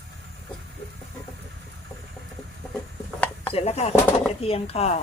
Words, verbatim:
เสร็จแล้วค่ะข้าวผัดกระเทียมค่ะ